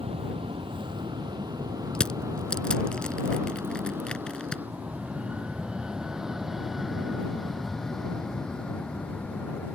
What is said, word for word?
(no speech)